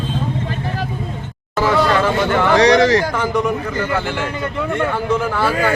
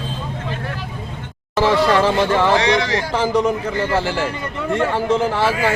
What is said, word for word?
शहरामध्ये आज मोठं आंदोलन करण्यात आलेलं आहे. ही आंदोलन आज नाही.